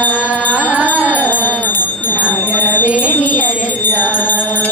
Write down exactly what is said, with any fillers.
ನಾಗವೇಣಿಯರೆಲ್ಲ